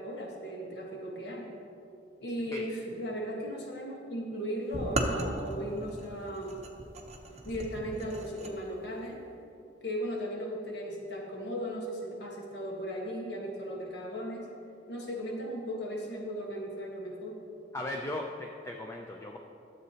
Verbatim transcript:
horas del tráfico que hay. Y sí. La verdad es que no sabemos incluirlo o irnos a, directamente a los sistemas locales, que bueno, también nos gustaría visitar Comodo, no sé si has estado por allí y has visto los decagadones. No sé, coméntame un poco a ver si me puedo organizarlo mejor. A ver, yo te, te comento, yo